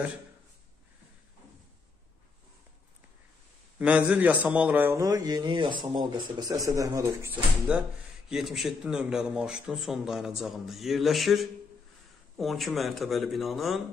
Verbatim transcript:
Mənzil Yasamal rayonu, Yeni Yasamal qəsəbəsi, Əsəd Əhmədov küçəsində yetmiş yeddi nömrəli marşrutun son dayanacağında yerləşir. on iki mərtəbəli binanın